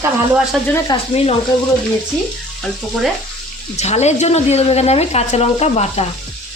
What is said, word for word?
ভালো আসার জন্য কাশ্মীরি লঙ্কা গুঁড়ো দিয়েছি অল্প করে। ঝালের জন্য দিয়ে দেবো এখানে আমি কাঁচা লঙ্কা বাটা।